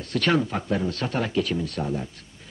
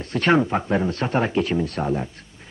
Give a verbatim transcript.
sıçan ufaklarını satarak geçimini sağlardı.